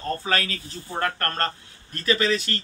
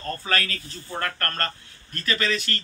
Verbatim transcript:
অফলাইনে কিছু প্রোডাক্ট আমরা দিতে পেরেছি,